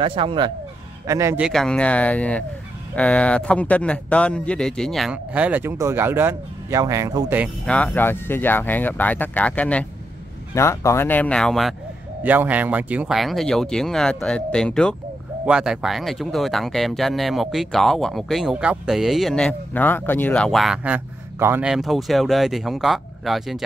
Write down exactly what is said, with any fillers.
Đã xong rồi, anh em chỉ cần à, à, thông tin này, tên với địa chỉ nhận, thế là chúng tôi gửi đến, giao hàng thu tiền đó. Rồi xin chào, hẹn gặp lại tất cả các anh em đó. Còn anh em nào mà giao hàng bằng chuyển khoản, thí dụ chuyển uh, tiền trước qua tài khoản này, chúng tôi tặng kèm cho anh em một ký cỏ hoặc một ký ngũ cốc tùy ý anh em, nó coi như là quà ha. Còn anh em thu xê ô đê thì không có. Rồi xin chào.